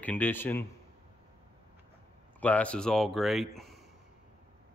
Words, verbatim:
condition. Glass is all great.